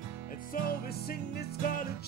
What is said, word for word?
And so we sing, it's got a